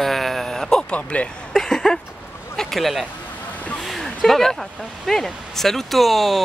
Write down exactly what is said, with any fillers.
Uh, oh parblè! Eccola lei! Ce l'abbiamo fatta, bene! Saluto